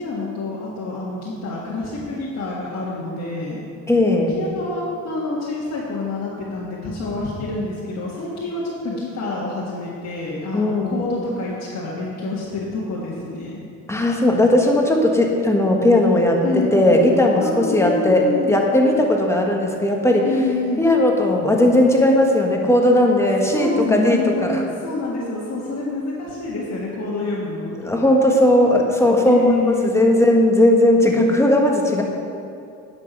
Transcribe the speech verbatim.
ピアノと、あと、あの、ギター、クラシックギターがあるので、ええ。ピアノは、あの、小さい頃習ってたんで、多少は弾けるんですけど、最近はちょっとギターを始めて、あの、コーうん。ドとか一から勉強してるとこですね。ああ、そう、私もちょっとちあの、ピアノをやってはい。て、ギターも少しやってやってみたことがあるんですけど、やっぱりピアノとは全然違いますよね。コードなんで、そう C とか ですね。D とか。そうなんですよ。そう、それ難しいですよね、コード読むの。ほんとそう、そうそう思います。全然全然違う、楽譜がまず違う。